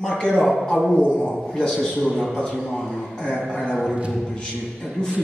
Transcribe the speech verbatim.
Marcherò a uomo gli assessori al patrimonio e ai lavori pubblici e gli uffici